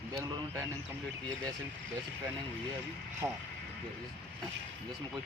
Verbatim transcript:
बेंगलुरु में training complete की है, बेसिक बेसिक ट्रेनिंग हुई है अभी। हाँ, जिसमें कोई